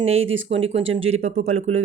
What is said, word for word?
నెయ్యి తీసుకొని కొంచెం జీడిపప్పు పలుకులు